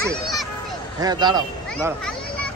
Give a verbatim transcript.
হ্যাঁ দাঁড়াও দাঁড়াও